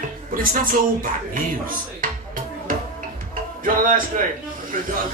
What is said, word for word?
But it's not all bad news. Do you want an ice cream?